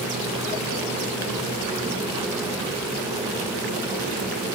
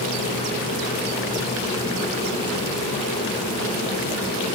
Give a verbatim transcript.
(no speech)